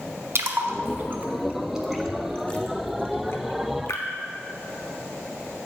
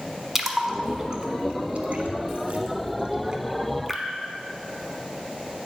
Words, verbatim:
(no speech)